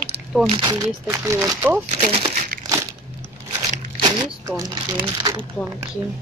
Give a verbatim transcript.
Тонкие есть такие вот толстые, есть тонкие, вот тонкие.